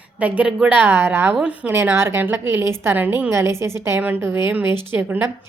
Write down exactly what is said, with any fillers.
దగ్గరకు కూడా రావు. నేను ఆరు గంటలకు లేస్తానండి. ఇంకా లేసేసి టైం అంటూ ఏం వేస్ట్ చేయకుండా